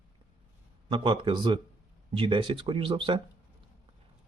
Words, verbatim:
Накладка з ді десять, скоріш за все.